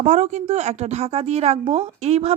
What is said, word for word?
আবারও কিন্তু একটা ঢাকা দিয়ে রাখবো। এইভাবে